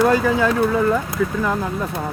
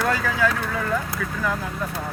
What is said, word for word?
വായിക്കഴിഞ്ഞാൽ അതിൻ്റെ ഉള്ളിലുള്ള കിട്ടുന്ന നല്ല സാധനം